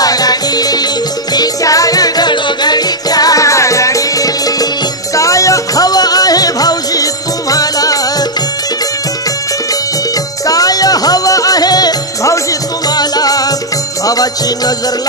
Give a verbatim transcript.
विचार घरोघरी चारणी काय हवं आहे भाऊजी तुम्हाला काय हवं आहे भाऊजी तुम्हाला भावाची नजर